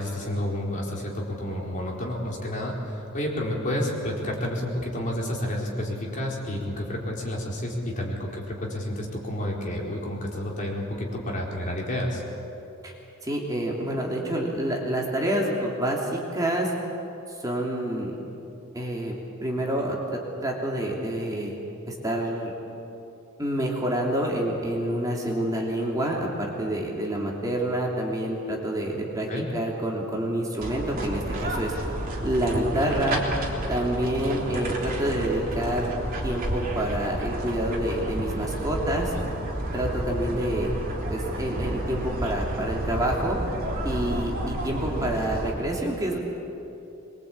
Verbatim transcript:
está siendo hasta cierto punto monótono, más que nada. Oye, pero ¿me puedes platicar tal vez un poquito más de esas tareas específicas y con qué frecuencia las haces y también con qué frecuencia sientes tú como de que, uy, como que estás batallando un poquito para generar ideas? Sí, eh, bueno, de hecho, la- las tareas básicas son, eh, primero tra- trato de, de estar mejorando en, en una segunda lengua, aparte de, de la materna. También trato de, de ¿Ok? practicar con, con un instrumento, que en este caso es la guitarra. También eh, trato de dedicar tiempo para el cuidado de, de mis mascotas. Trato también de, pues, el, el tiempo para, para el trabajo y, y tiempo para recreación, que es